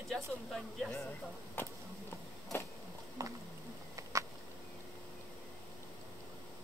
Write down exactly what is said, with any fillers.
Jason dan Jason. Yeah.